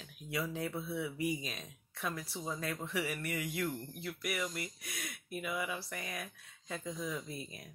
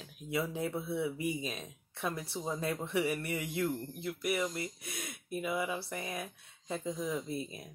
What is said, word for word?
Your neighborhood vegan coming to a neighborhood near you. You feel me? You know what I'm saying? Heck a hood vegan.